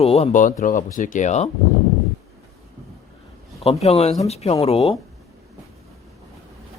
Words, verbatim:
한번 들어가 보실게요. 건평은 삼십 평으로